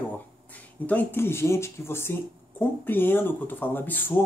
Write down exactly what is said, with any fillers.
maior. Então é inteligente que você compreenda o que eu estou falando, absorva